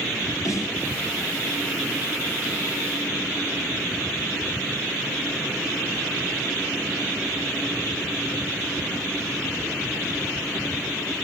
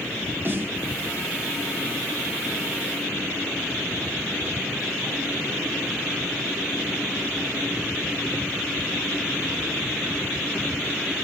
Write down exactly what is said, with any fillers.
(no speech)